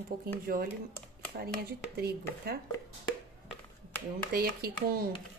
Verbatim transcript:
Um pouquinho de óleo e farinha de trigo, tá? Eu untei aqui com